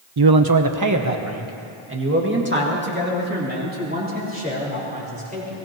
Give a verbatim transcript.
You will enjoy the pay of that rank, and you will be entitled, together with your men, to one-tenth share of all prizes taken.